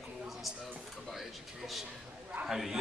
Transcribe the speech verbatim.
and stuff about education. How do you